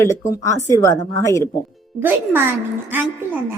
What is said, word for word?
ஆசீர்வாதமாக இருக்கும். Good morning uncle and